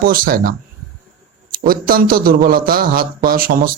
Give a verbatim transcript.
পোষায় না, অত্যন্ত দুর্বলতা, হাত পা সমস্ত